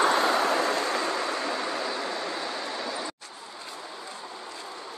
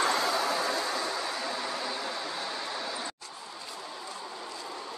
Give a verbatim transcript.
(no speech)